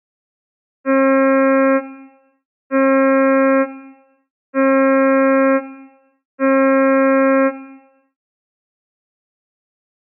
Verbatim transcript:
(no speech)